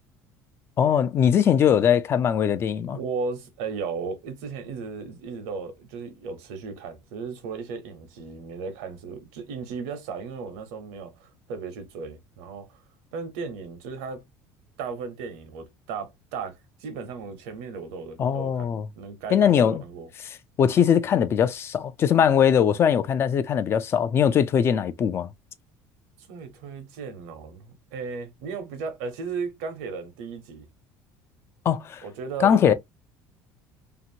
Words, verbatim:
哦，你之前就有在看漫威的电影吗？我是呃有之前一直一直都有就是有持续看，只是除了一些影集没在看之，就影集比较少，因为我那时候没有特别去追。然后，但是电影就是它大部分电影我大大基本上我前面的我都有都有看，哦，哎，那能该看你有？的都有看过。我其实看的比较少，就是漫威的，我虽然有看，但是看的比较少。你有最推荐哪一部吗？最推荐哦，诶，你有比较呃，其实钢铁人第一集，哦，我觉得钢铁